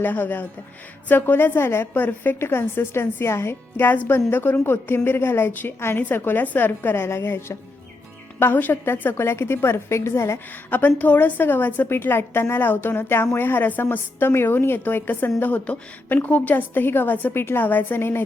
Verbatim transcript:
हव्या होत्या. चकोल्या झाल्या, परफेक्ट कन्सिस्टन्सी आहे. गॅस बंद करून कोथिंबीर घालायची आणि चकोल्या सर्व करायला घ्यायच्या. पाहू शकता चकोल्या किती परफेक्ट झाल्या. आपण थोडंसं गव्हाचं पीठ लाटताना लावतो ना, त्यामुळे हा रसा मस्त मिळून येतो, एकसंध होतो. पण खूप जास्तही गव्हाचं पीठ लावायचं नाही,